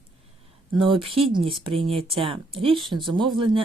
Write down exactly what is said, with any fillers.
Необхідність прийняття рішень, зумовлення